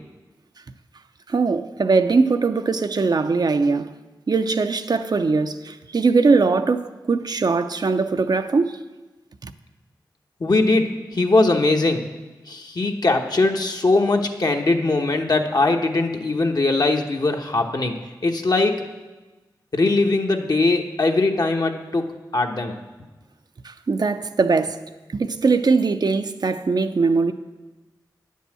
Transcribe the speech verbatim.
Oh, a wedding photo book is such a lovely idea. You'll cherish that for years. Did you get a lot of good shots from the photographer? We did. He was amazing. He captured so much candid moment that I didn't even realize we were happening. It's like reliving the day every time I took at them. That's the best. It's the little details that make memory